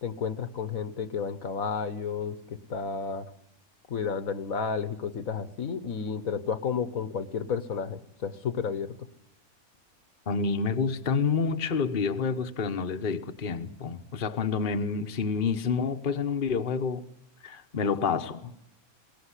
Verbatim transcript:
te encuentras con gente que va en caballos, que está cuidando animales y cositas así, y interactúas como con cualquier personaje, o sea, es súper abierto. A mí me gustan mucho los videojuegos, pero no les dedico tiempo. O sea, cuando me ensimismo pues en un videojuego, me lo paso.